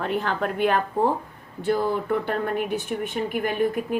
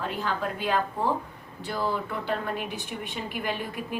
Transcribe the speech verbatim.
और यहाँ पर भी आपको जो टोटल मनी डिस्ट्रीब्यूशन की वैल्यू कितनी